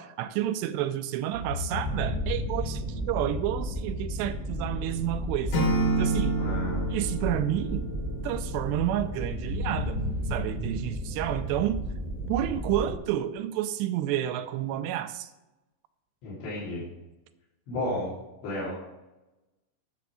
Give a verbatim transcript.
Aquilo que você traduziu semana passada é igual isso aqui, ó, igualzinho. O que, que você vai usar a mesma coisa? Então, assim, isso pra mim transforma numa grande aliada, sabe? A inteligência artificial. Então, por enquanto, eu não consigo ver ela como uma ameaça. Entendi. Bom, Léo,